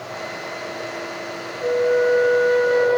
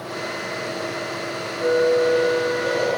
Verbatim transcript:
(no speech)